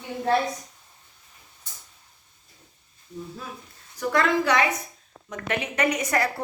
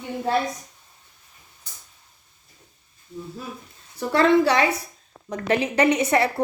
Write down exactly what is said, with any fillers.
Yun guys. Mm-hmm. So karon guys, magdali-dali sa ako